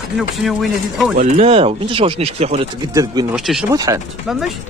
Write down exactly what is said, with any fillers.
قلنا لك شنو وين تدحون ولا انت شو شنو كتيحون تقدر وين واش تشربوا طحنت ما مش